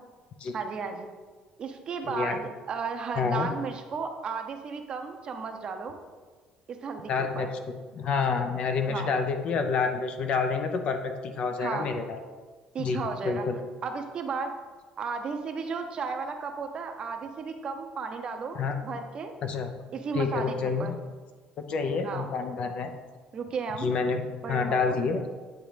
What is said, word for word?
हाँ जी, हाँ जी। इसके बाद रिएक्ट। अ, ह- हाँ लाल हाँ। मिर्च को आधे से भी कम चम्मच डालो इस हल्दी के लाल ऊपर। मिर्च को। हाँ, मैं हरी मिर्च डाल हाँ दी थी, अब लाल मिर्च भी डाल देंगे तो परफेक्ट तीखा हो जाएगा हाँ, मेरे घर। जी, तीखा हो जाएगा। बिल्कुल। अब इसके बाद आधे से भी, जो चाय वाला कप होता है, आधे से भी कम पानी डालो हाँ। भर के अच्छा। इसी ठीक है, रुक मसाले के जाइए। ऊपर। रुक जाइए, हम हाँ, पानी भर रहे हैं। रुके हम, जी, मैंने। वही हाँ, भर डाल लो। दिए।